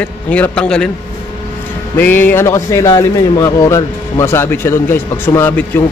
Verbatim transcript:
Ang hirap tanggalin. May ano kasi sa ilalim yan, yung mga coral. Sumasabit siya doon guys. Pag sumabit yung